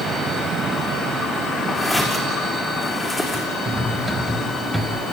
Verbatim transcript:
(no speech)